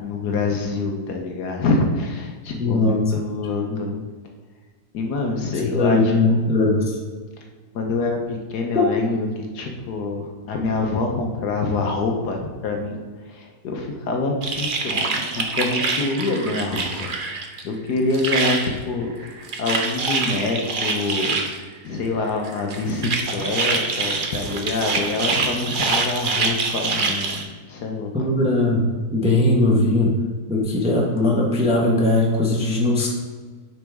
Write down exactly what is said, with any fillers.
no Brasil, tá ligado? Tipo, Nossa, muito. E, mano, sei lá, cidade tipo, muito grande. quando eu era pequeno, eu lembro que, tipo, a minha avó comprava roupa pra mim. Eu ficava puto, mano, porque eu não queria ganhar roupa. Eu queria ganhar, tipo, algum boneco, sei lá, uma bicicleta, tá ligado? E ela só me dava roupa, mano. Isso é louco. Quando eu era bem novinho, eu queria, mano, eu pirava em ganhar coisa de dinossauros.